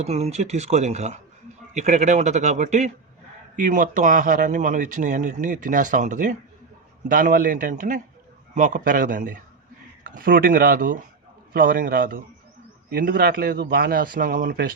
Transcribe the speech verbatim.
నుంచి తీసుకోదు, ఇంకా ఇక్కడెక్కడే ఉంటుంది కాబట్టి ఈ మొత్తం ఆహారాన్ని మనం ఇచ్చిన అన్నింటినీ తినేస్తూ ఉంటుంది. దానివల్ల ఏంటంటే మొక్క పెరగదండి, ఫ్రూటింగ్ రాదు, ఫ్లవరింగ్ రాదు. ఎందుకు రావట్లేదు? బాగానే వేస్తున్నాం మనం పేస్ట్